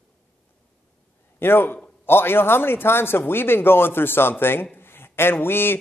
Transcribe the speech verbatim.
You know, all, you know, how many times have we been going through something and we